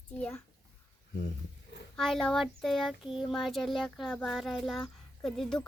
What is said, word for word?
आईला वाटतं या की माझ्या लेकरा बारायला कधी दुःख